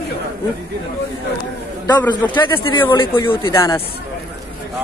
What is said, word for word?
Dobro, zbog čega ste vi ovoliko ljuti danas?